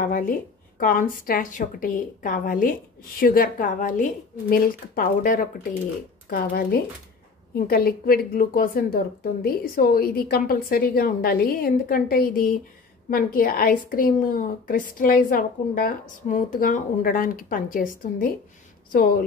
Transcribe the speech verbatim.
కావాలి, corn starch ఒకటి కావాలి, షుగర్ కావాలి, మిల్క్ పౌడర్ ఒకటి కావాలి, ఇంకా లిక్విడ్ గ్లూకోజ్ అని దొరుకుతుంది. సో ఇది కంపల్సరీగా ఉండాలి, ఎందుకంటే ఇది మనకి ఐస్ క్రీమ్ క్రిస్టలైజ్ అవ్వకుండా స్మూత్గా ఉండడానికి పనిచేస్తుంది. సో